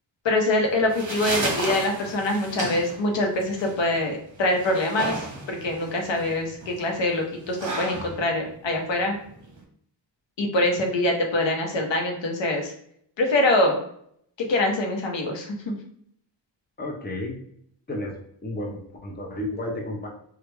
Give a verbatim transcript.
Pero ese es el el objetivo de la vida de las personas muchas veces muchas veces te puede traer problemas, porque nunca sabes qué clase de loquitos te puedes encontrar allá afuera, y por esa envidia te podrán hacer daño, entonces prefiero que quieran ser mis amigos. Ok, tenés un buen punto. Igual te comparto.